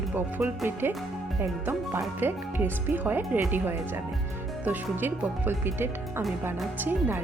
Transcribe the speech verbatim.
বফল পিঠে একদম perfect crispy হয়ে রেডি হয়ে যাবে। তো সুজির বফল পিঠেটা আমি বানাচ্ছি